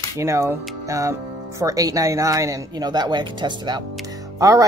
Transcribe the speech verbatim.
you know, um, for eight ninety-nine, and, you know, that way I can test it out. All right.